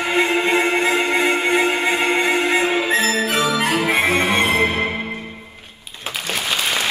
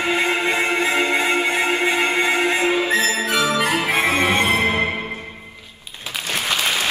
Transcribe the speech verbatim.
(no speech)